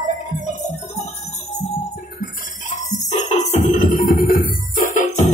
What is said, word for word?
(no speech)